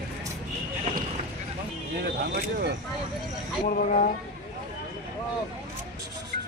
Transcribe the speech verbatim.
हे धान बघा